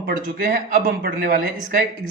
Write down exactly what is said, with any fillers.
पढ़ चुके हैं, अब हम पढ़ने वाले हैं इसका एक